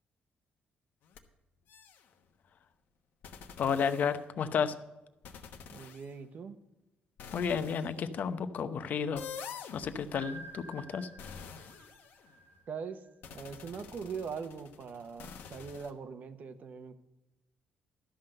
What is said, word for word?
Hola Edgar, ¿cómo estás? Muy bien, ¿y tú? Muy bien, bien, aquí estaba un poco aburrido. No sé qué tal, ¿tú cómo estás? ¿Sabes? Eh, se me ha ocurrido algo para salir del aburrimiento. Yo también